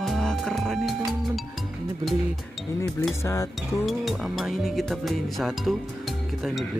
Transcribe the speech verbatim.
Wah, keren ini teman-teman. Ini beli ini beli satu sama ini kita beli ini satu, kita ini beli